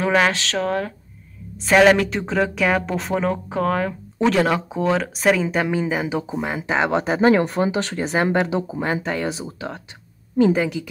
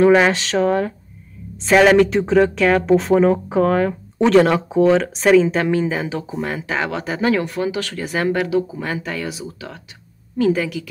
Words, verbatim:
szellemi tükrökkel, pofonokkal, ugyanakkor szerintem minden dokumentálva. Tehát nagyon fontos, hogy az ember dokumentálja az utat. Mindenki